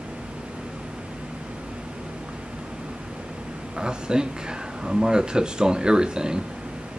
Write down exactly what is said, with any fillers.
I think I might have touched on everything.